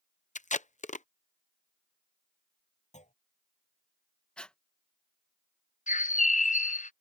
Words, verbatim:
(no speech)